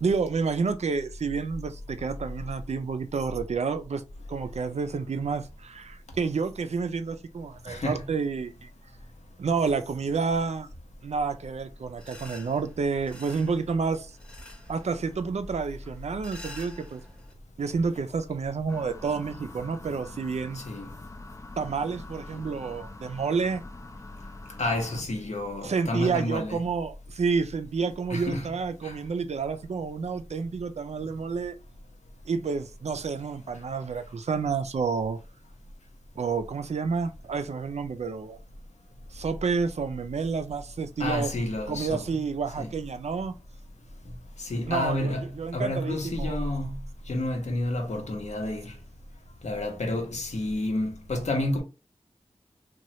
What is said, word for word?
Digo, me imagino que si bien pues, te queda también a ti un poquito retirado, pues como que hace sentir más que yo, que sí me siento así como en el norte y, y no, la comida nada que ver con acá con el norte, pues un poquito más hasta cierto punto tradicional, en el sentido de que pues yo siento que estas comidas son como de todo México, ¿no? Pero si bien sí. tamales, por ejemplo, de mole. Ah, eso sí, yo... Sentía yo mole. como... Sí, sentía como yo estaba comiendo literal así como un auténtico tamal de mole. Y pues, no sé, ¿no? Empanadas veracruzanas o... o ¿cómo se llama? Ay, se me fue el nombre, pero... Sopes o memelas, más estilo... Ah, sí, los comida sopes, así oaxaqueña, sí. ¿no? Sí, no, ah, a, ver, yo, yo a Veracruz sí yo, yo no he tenido la oportunidad de ir, la verdad. Pero sí, pues también...